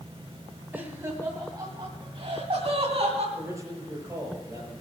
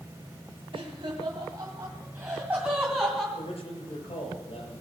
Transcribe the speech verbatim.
Which would you recall? That